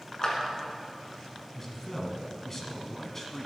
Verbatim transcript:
Mister Phil, we saw a white tree.